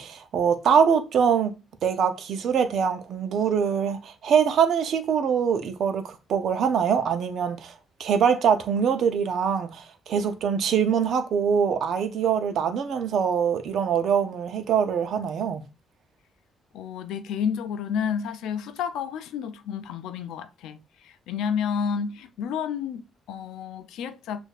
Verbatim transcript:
어 따로 좀 내가 기술에 대한 공부를 해 하는 식으로 이거를 극복을 하나요? 아니면 개발자 동료들이랑 계속 좀 질문하고 아이디어를 나누면서 이런 어려움을 해결을 하나요? 어 네, 개인적으로는 사실 후자가 훨씬 더 좋은 방법인 것 같아. 왜냐하면 물론 어 기획자